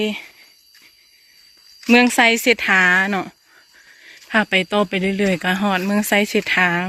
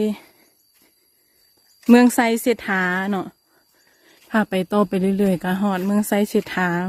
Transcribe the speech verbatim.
เมืองไซเศรษฐาเนาะพาไปโตไปเรื่อยๆก็ฮอดเมืองไซเศรษฐา